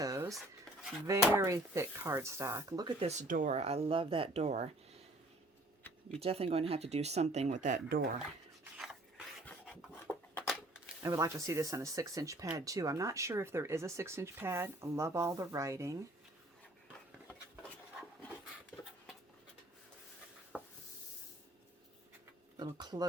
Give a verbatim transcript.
those. Very thick cardstock. Look at this door. I love that door. I'm definitely going to have to do something with that door. I would like to see this on a six inch pad too. I'm not sure if there is a six inch pad. I love all the writing. Little close